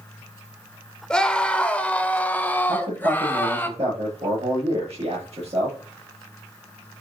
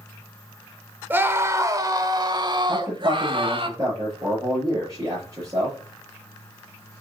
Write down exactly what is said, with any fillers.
After packing the lunch without her for a whole year, she asked herself.